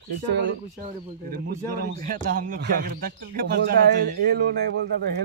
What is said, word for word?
कुछ और बोलते हैं, हम लोग क्या करें, डॉक्टर के पास जाना चाहिए। ये लो नहीं बोलता तो